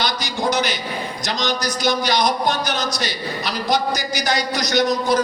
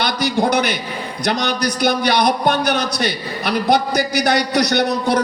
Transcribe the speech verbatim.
জাতিক ঘটনে জামাত ইসলাম যে আহ্বান জানাচ্ছে, আমি প্রত্যেকটি দায়িত্বশীল এবং